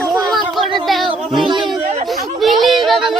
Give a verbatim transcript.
ক্ষমা করে দাও প্লিজ প্লিজ